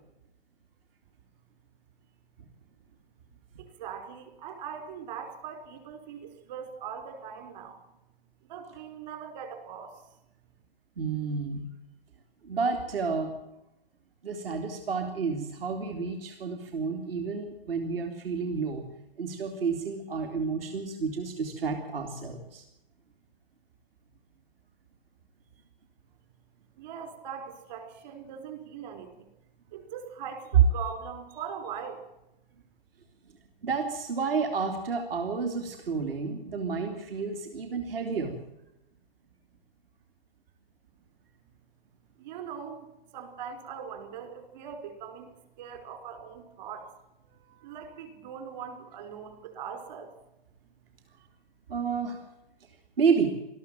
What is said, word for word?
Exactly, and I think that's why people feel stressed all the time now. The brain never get a pause. Hmm. But uh, the saddest part is how we reach for the phone even when we are feeling low. Instead of facing our emotions, we just distract ourselves. Yes, that distraction doesn't heal anything. It just hides the problem for a while. That's why, after hours of scrolling, the mind feels even heavier. You know, sometimes I wonder if we are becoming scared of our own thoughts, like we don't want to alone with ourselves. Uh, Maybe.